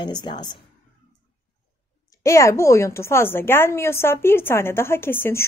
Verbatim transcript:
lazım. Eğer bu oyuntu fazla gelmiyorsa bir tane daha kesin.